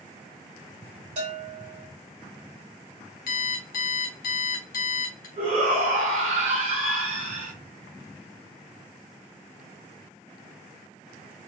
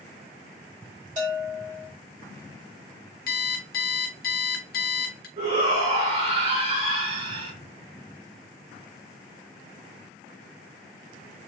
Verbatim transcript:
(no speech)